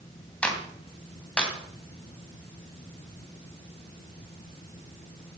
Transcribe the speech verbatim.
(no speech)